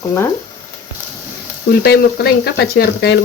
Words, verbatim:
ఉల్లిపాయ ముక్కలు ఇంకా పచ్చిమిరపకాయలు